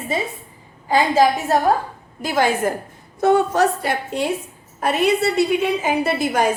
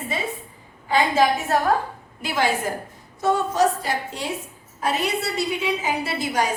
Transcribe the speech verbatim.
this, and that is our divisor. So our first step is erase the dividend and the divisor.